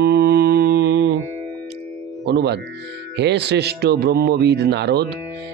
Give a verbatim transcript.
অনুবাদ। হে শ্রেষ্ঠ ব্রহ্মবিদ নারদ,